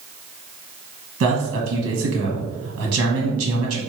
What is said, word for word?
Thus, a few days ago, a German geometric